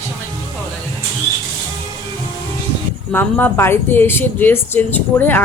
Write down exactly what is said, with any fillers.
মাম্মা বাড়িতে এসে dress change করে